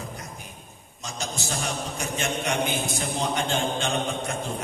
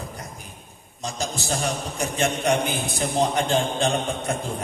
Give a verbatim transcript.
Mata usaha pekerjaan kami semua ada dalam berkat Tuhan.